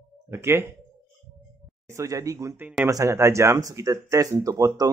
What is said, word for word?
Okey. So jadi gunting memang sangat tajam. So kita test untuk potong